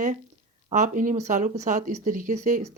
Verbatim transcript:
है। आप इन्हीं मसालों के साथ इस तरीके से इस